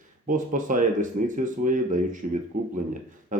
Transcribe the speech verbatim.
бо спасає десницею своєю, даючи відкуплення,